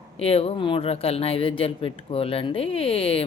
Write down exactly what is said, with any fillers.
ఏవో మూడు రకాల నైవేద్యాలు పెట్టుకోవాలండి.